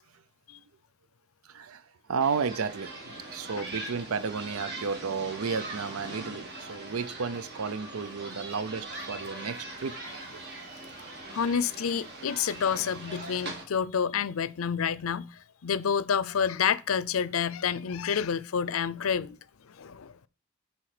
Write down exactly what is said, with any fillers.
Oh, exactly. So between Patagonia, Kyoto, Vietnam, and Italy, so which one is calling to you the loudest for your next trip? Honestly, it's a toss up between Kyoto and Vietnam right now. They both offer that culture depth and incredible food I am craving.